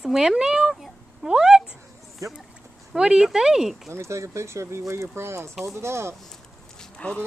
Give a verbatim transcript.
Swim now? Yep. What? Yep. What do you think? Let me take a picture of you with your prize. Hold it up. Hold it up.